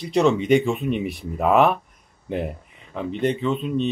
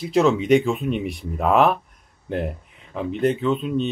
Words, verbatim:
실제로 미대 교수님이십니다. 네, 미대 교수님